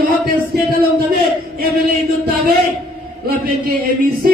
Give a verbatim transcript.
Hotel State dalam kami, M L A itu tabe, lapen ke M E C.